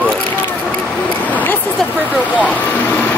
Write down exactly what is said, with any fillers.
This is the Burger Wall.